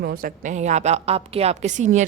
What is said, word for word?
में हो सकते हैं, यहाँ पे आपके आपके सीनियर